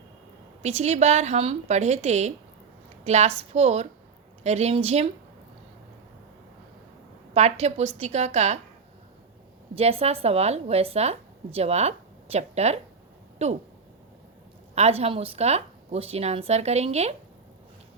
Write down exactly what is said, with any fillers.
पिछली बार हम पढ़े थे क्लास फोर रिमझिम पाठ्य पुस्तिका का जैसा सवाल वैसा जवाब चैप्टर टू। आज हम उसका क्वेश्चन आंसर करेंगे।